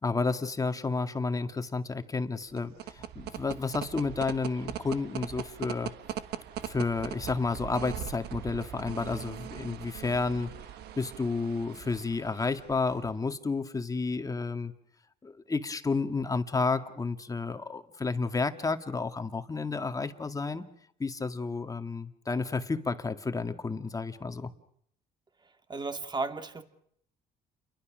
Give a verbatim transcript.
Aber das ist ja schon mal schon mal 'ne interessante Erkenntnis. Äh, wa was hast du mit deinen Kunden so für für, ich sage mal, so Arbeitszeitmodelle vereinbart? Also, inwiefern bist du für sie erreichbar oder musst du für sie, ähm, X Stunden am Tag und, äh, vielleicht nur werktags oder auch am Wochenende erreichbar sein? Wie ist da so, ähm, deine Verfügbarkeit für deine Kunden, sage ich mal so? Also, was Fragen betrifft